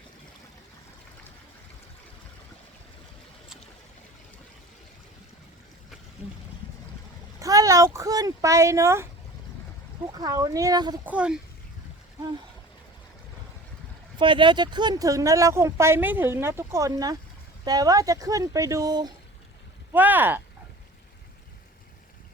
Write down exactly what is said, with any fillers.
ถ้าเราขึ้นไปเนาะภูเขานี้นะคะทุกคนเฟิร์นเราจะขึ้นถึงนะเราคงไปไม่ถึงนะทุกคนนะแต่ว่าจะขึ้นไปดูว่า